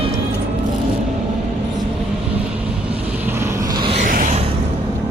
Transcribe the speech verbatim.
(no speech)